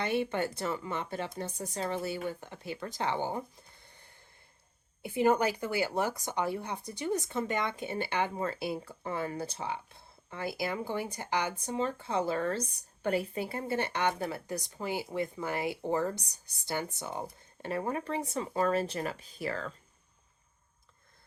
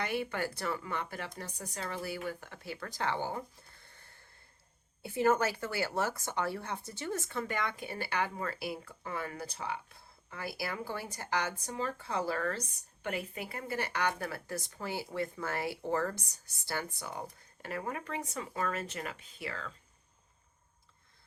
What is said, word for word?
but don't mop it up necessarily with a paper towel. If you don't like the way it looks, all you have to do is come back and add more ink on the top. I am going to add some more colors, but I think I'm going to add them at this point with my Orbs stencil. And I want to bring some orange in up here.